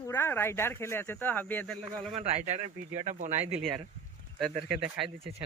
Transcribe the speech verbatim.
পুরা রাইডার খেলে আছে তো ভাবি এদের লগে অলপমান রাইডারের ভিডিওটা বানাই দিলি আর এদেরকে দেখাই দিচ্ছে।